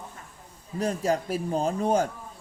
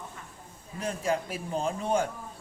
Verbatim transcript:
เนื่องจากเป็นหมอนวด